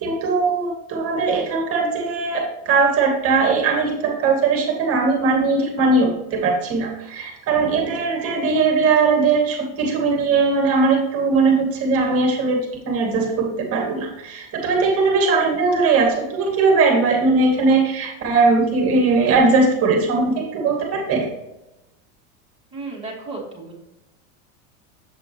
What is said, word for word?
কিন্তু তোমাদের এখানকার যে কালচারটা, এই আমেরিকান কালচারের সাথে না আমি মানিয়ে ঠিক মানিয়ে উঠতে পারছি না। কারণ এদের যে বিহেভিয়ার, এদের সবকিছু মিলিয়ে মানে আমার একটু মনে হচ্ছে যে আমি আসলে এখানে অ্যাডজাস্ট করতে পারবো না। তো তুমি তো এখানে বেশ অনেকদিন ধরেই আছো, তুমি কিভাবে advi- মানে এখানে অ্যাডজাস্ট করেছো আমাকে একটু বলতে পারবে? হুম, দেখো তুমি